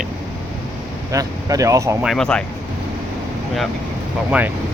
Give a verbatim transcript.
นะก็เดี๋ยวเอาของใหม่มาใส่นะครับของใหม่